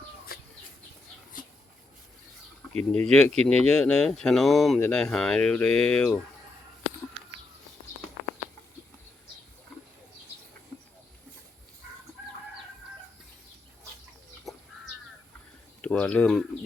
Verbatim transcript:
กินเยอะๆกินเยอะๆนะชะโนมจะได้หายเร็วๆตัวเริ่ม